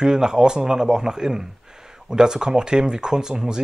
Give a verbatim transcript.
Gefühl nach außen, sondern aber auch nach innen. Und dazu kommen auch Themen wie Kunst und Musik